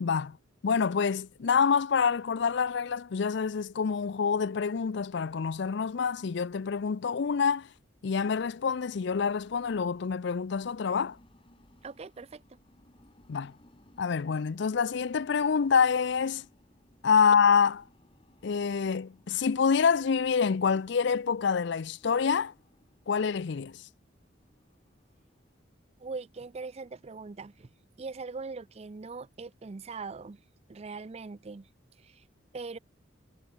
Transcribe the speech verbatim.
Va. Bueno, pues nada más para recordar las reglas, pues ya sabes, es como un juego de preguntas para conocernos más. Y yo te pregunto una y ya me respondes y yo la respondo y luego tú me preguntas otra, ¿va? Ok, perfecto. Va. A ver, bueno, entonces la siguiente pregunta es, ah, eh, si pudieras vivir en cualquier época de la historia, ¿cuál elegirías? Uy, qué interesante pregunta. Y es algo en lo que no he pensado realmente.